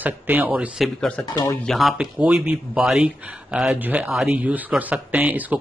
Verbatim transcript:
सकते हैं और इससे भी कर सकते हैं। और यहाँ पे कोई भी बारीक जो है आरी यूज कर सकते हैं। इसको